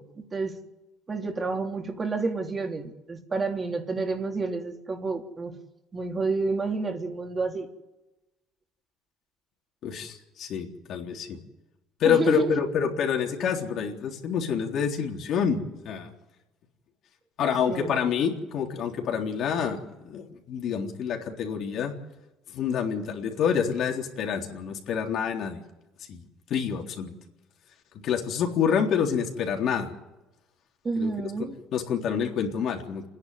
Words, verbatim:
Entonces, pues yo trabajo mucho con las emociones. Entonces, para mí no tener emociones es como uf, muy jodido imaginarse un mundo así. Uy, sí, tal vez sí. Pero, pero, pero, pero, pero en ese caso, pero hay otras emociones de desilusión. O sea, ahora, aunque para Sí. mí, como que, aunque para mí la, digamos que la categoría fundamental de todo debería ser la desesperanza, ¿no? No esperar nada de nadie. Así, frío, absoluto. Que las cosas ocurran, pero sin esperar nada. Creo que nos, Ujú. nos contaron el cuento mal, como